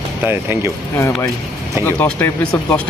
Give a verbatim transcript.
তাই thank you. হ্যাঁ ভাই, থ্যাংক ইউ। দশটা এপিসোড দশটা